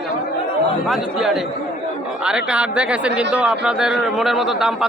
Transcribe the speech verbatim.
আরেকটা হাট দেখাইছেন কিন্তু আপনাদের মনের মতো দাম